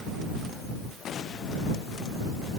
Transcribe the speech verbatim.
(no speech)